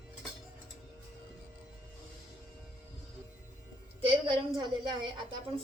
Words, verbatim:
तेल गरम झालेलं आहे. आता आपण